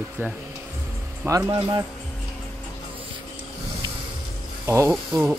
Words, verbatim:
मार मार मार। ओ ओ